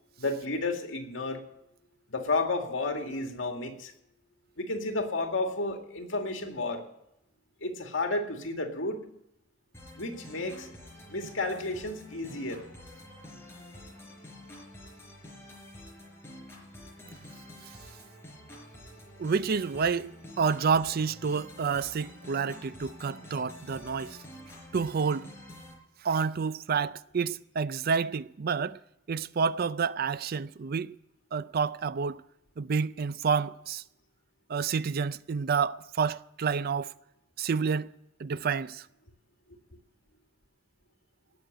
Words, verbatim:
that leaders ignore. The fog of war is now mixed. We can see the fog of uh, information war. It's harder to see the truth, which makes miscalculations easier. Which is why our job is to uh, seek clarity, to cut through the noise, to hold on to facts. It's exciting, but it's part of the actions we uh, talk about being informed uh, citizens in the first line of civilian defense.